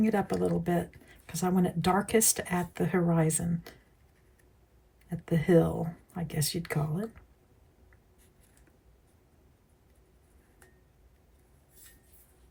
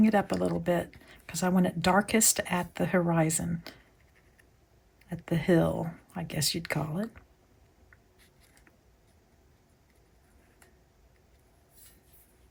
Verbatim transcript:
it up a little bit because I want it darkest at the horizon, at the hill, I guess you'd call it.